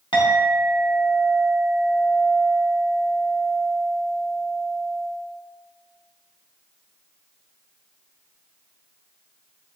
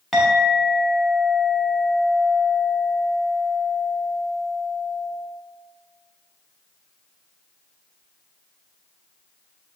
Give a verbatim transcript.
(no speech)